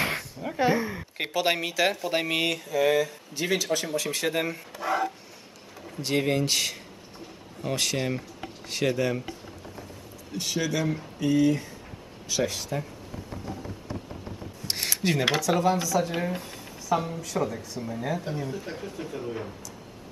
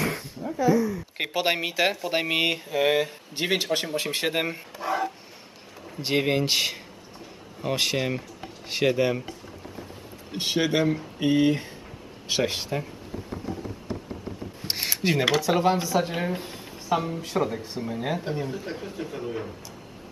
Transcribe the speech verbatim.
Okej. Okay. Okay, podaj mi te, podaj mi e, dziewięć osiem osiem siedem. dziewięć osiem siedem siedem i sześć, tak? Dziwne, bo celowałem w zasadzie w sam środek w sumie, nie? To nie wiem. Tak wszyscy celują.